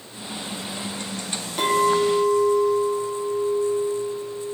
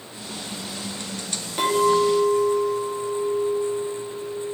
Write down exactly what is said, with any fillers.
(no speech)